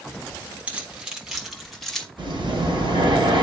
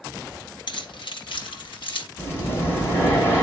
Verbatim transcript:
(no speech)